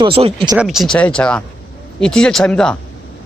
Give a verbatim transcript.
쏘, 이 차가 미친 차예요, 이 차가. 이 디젤 차입니다.